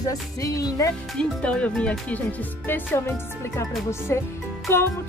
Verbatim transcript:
assim, né? Então eu vim aqui, gente, especialmente explicar pra você como